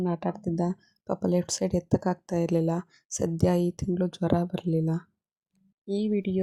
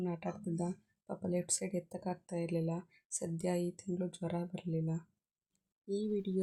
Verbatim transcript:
ಆಟ ಆಡ್ತಿದ್ದ. ಪಾಪ left side ಎತ್ತಕ್ಕಾಗ್ತಾ ಇರಲಿಲ್ಲ. ಸದ್ಯ ಈ ತಿಂಗಳು ಜ್ವರ ಬರಲಿಲ್ಲ. ಈ ವಿಡಿಯೋ